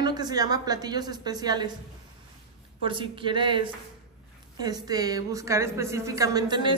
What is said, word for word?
Uno que se llama platillos especiales, por si quieres este, buscar específicamente en eso.